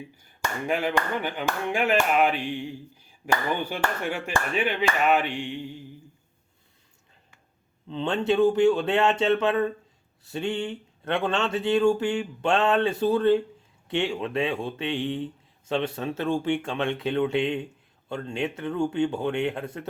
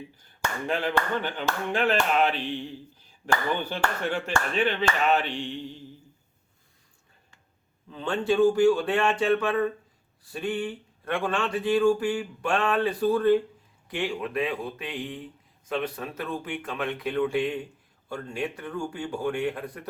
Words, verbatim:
मंगल भवन अमंगल हारी, दमोस दशरथ अजर बिहारी। मंच रूपी उदयाचल पर श्री रघुनाथ जी रूपी बाल सूर्य के उदय होते ही सब संत रूपी कमल खिल उठे और नेत्र रूपी भौरे हर्षित